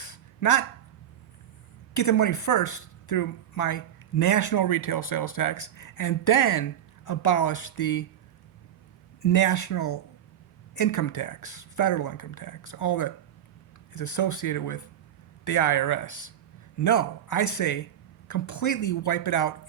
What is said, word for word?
not get the money first through my national retail sales tax and then abolish the national income tax, federal income tax, all that is associated with the I R S. No, I say completely wipe it out